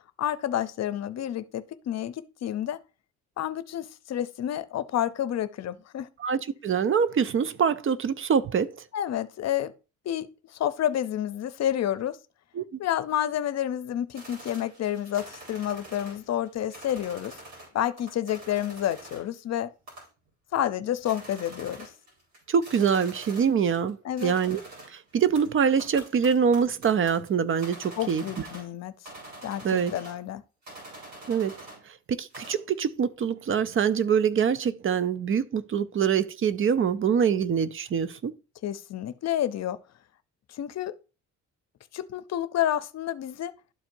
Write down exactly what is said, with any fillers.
Arkadaşlarımla birlikte pikniğe gittiğimde ben bütün stresimi o parka bırakırım. A, çok güzel. Ne yapıyorsunuz? Parkta oturup sohbet. Evet, eee, bir sofra bezimizi seriyoruz. Biraz malzemelerimizi, piknik yemeklerimizi, atıştırmalıklarımızı da ortaya seriyoruz. Belki içeceklerimizi açıyoruz ve sadece sohbet ediyoruz. Çok güzel bir şey değil mi ya? Evet, Yani, bir de bunu paylaşacak birilerinin olması da hayatında bence çok çok keyifli. büyük nimet. Evet, Gerçekten öyle. evet. Peki küçük küçük mutluluklar sence böyle gerçekten büyük mutluluklara etki ediyor mu? Bununla ilgili ne düşünüyorsun? Kesinlikle ediyor. Çünkü küçük mutluluklar aslında bizi